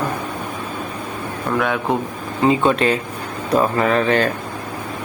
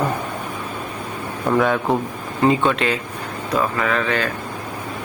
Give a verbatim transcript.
আমরা খুব নিকটে, তো আপনারা